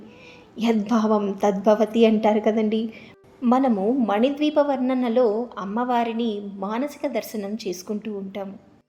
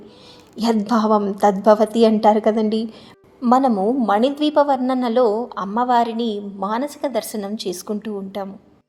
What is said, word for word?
యద్భావం తద్భవతి అంటారు కదండి. మనము మణిద్వీప వర్ణనలో అమ్మవారిని మానసిక దర్శనం చేసుకుంటూ ఉంటాము.